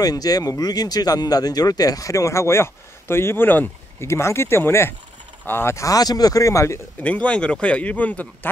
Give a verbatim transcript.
이제 뭐 물김치를 담는다든지 이럴 때 활용을 하고요. 또 일부는 이게 많기 때문에 아, 다 전부 다 그렇게 말 냉동하긴 그렇고요. 일부는